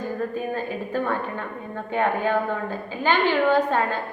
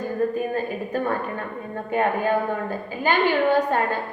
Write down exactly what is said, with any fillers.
ജീവിതത്തിൽ നിന്ന് എടുത്തു മാറ്റണം എന്നൊക്കെ അറിയാവുന്നതുകൊണ്ട് എല്ലാം യൂണിവേഴ്സാണ്